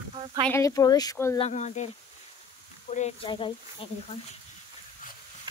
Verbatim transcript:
আমরা ফাইনালি প্রবেশ করলাম আমাদের পুরের জায়গায়। দেখুন